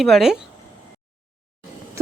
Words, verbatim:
এবারে